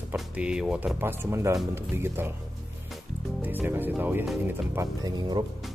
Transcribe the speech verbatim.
seperti water pass cuman dalam bentuk digital. Nanti saya kasih tahu ya, ini tempat hanging rope.